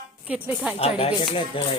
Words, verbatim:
કેટલી ખાઈ ચડી ગઈ.